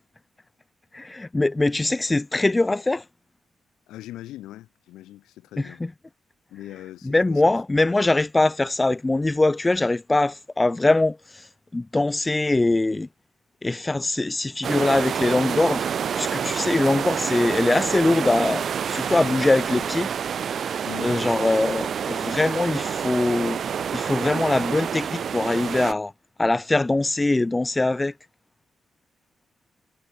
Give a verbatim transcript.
Mais, mais tu sais que c'est très dur à faire? Ah, j'imagine, ouais, j'imagine que c'est très dur. Mais euh, c'est Même ça. moi, même moi, j'arrive pas à faire ça. Avec mon niveau actuel, j'arrive pas à, f- à vraiment danser et, et faire ces, ces figures-là avec les longboards. Puisque tu sais, une longboard, c'est, elle est assez lourde, à, surtout à bouger avec les pieds. Euh, Mhm. Genre, euh, vraiment, il faut, il faut vraiment la bonne technique pour arriver à, à la faire danser et danser avec.